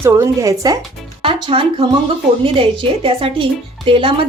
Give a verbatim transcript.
चोळून घ्यायचं आहे. छान खमंग फोडणी द्यायची आहे. त्यासाठी तेलामध्ये